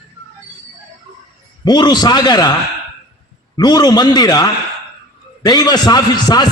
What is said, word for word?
ಮೂರು ಸಾಗರ, ನೂರು ಮಂದಿರ, ದೈವ ಸಾಫಿ